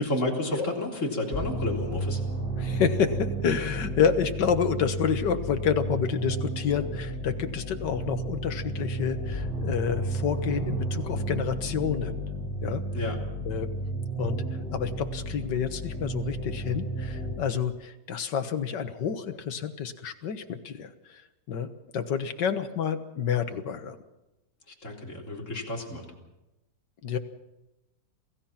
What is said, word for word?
Von Microsoft hatten auch viel Zeit, die waren auch alle im Homeoffice. Ja, ich glaube, und das würde ich irgendwann gerne noch mal mit dir diskutieren, da gibt es dann auch noch unterschiedliche, äh, Vorgehen in Bezug auf Generationen, ja? Ja. Ähm, und aber ich glaube, das kriegen wir jetzt nicht mehr so richtig hin. Also, das war für mich ein hochinteressantes Gespräch mit dir, ne? Da würde ich gern noch mal mehr drüber hören. Ich danke dir, hat mir wirklich Spaß gemacht. Ja.